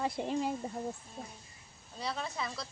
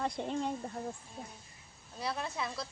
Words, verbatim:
সেই মেঘ দেখা যাচ্ছে। আমি এখন স্নান করতে